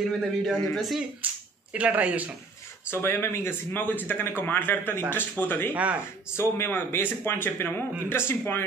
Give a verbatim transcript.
దీని మీద వీడియో అని చెప్పేసి ఇట్లా ట్రై చేసాం. సో భయ మేము ఇంకా సినిమా గురించి ఇంతకన్నా ఎక్కువ మాట్లాడితే ఇంట్రెస్ట్ పోతుంది. సో మేము బేసిక్ పాయింట్ చెప్పినాము. Interesting point